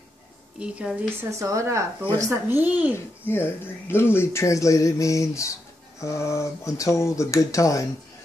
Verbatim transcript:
Ika-Lisa Sora. But what yeah. does that mean? Yeah, literally translated it means uh, until the good time.